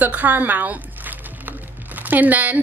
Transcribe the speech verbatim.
the car mount. And then